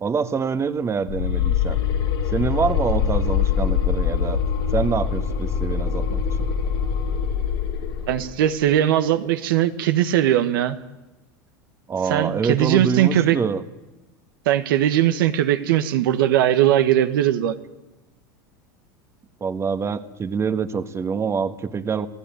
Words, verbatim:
Vallahi sana öneririm eğer denemediysen. Senin var mı o tarz alışkanlıkların ya da sen ne yapıyorsun stres seviyeni azaltmak için? Ben stres seviyemi azaltmak için kedi seviyorum ya. Aa, Sen evet, kedici onu misin, köpek? duymuştu. Sen kedici misin, köpekçi misin? Burada bir ayrılığa girebiliriz bak. Vallahi ben kedileri de çok seviyorum ama köpekler